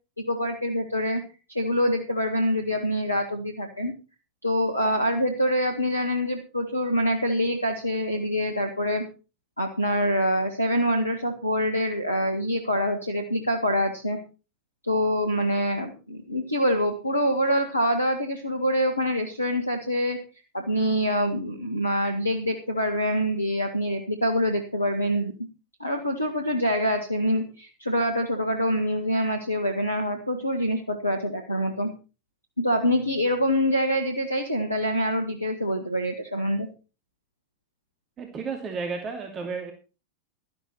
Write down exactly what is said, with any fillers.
Eco পার্কের ভেতরে, সেগুলোও দেখতে পারবেন যদি আপনি রাত অব্দি থাকেন। তো আহ, আর ভেতরে আপনি জানেন যে প্রচুর মানে একটা লেক আছে এদিকে, তারপরে আপনার সেভেন ওয়ান্ডার্স অফ ওয়ার্ল্ড এর আহ, ইয়ে করা হচ্ছে, রেপ্লিকা করা আছে। তো মানে উম, কি বলবো, পুরো ওভারঅল খাওয়া দাওয়া থেকে শুরু করে ওখানে রেস্টুরেন্টস আছে। আপনি লেক দেখতে পারবেন, দিয়ে আপনি রেপ্লিকা গুলো দেখতে পারবেন। আরো প্রচুর প্রচুর জায়গা আছে এমনি, ছোটখাটো ছোটখাটো মিউজিয়াম আছে, ওয়েবিনার হয়, প্রচুর জিনিসপত্র আছে দেখার মতো। তো আপনি কি এরকম জায়গায় যেতে চাইছেন? তাহলে আমি আরো ডিটেলসে বলতে পারি এটা সম্বন্ধে। হ্যাঁ, ঠিক আছে জায়গাটা, তবে